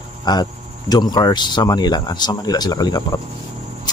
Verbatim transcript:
at jump cars sa Manila. Sa Manila sila Kalingap Rab.